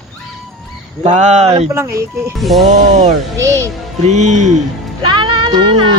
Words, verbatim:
Five, four, three, two,